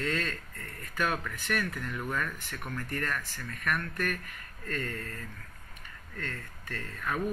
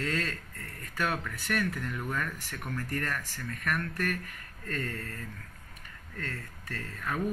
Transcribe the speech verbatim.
que eh, estaba presente en el lugar se cometiera semejante eh, este, abuso.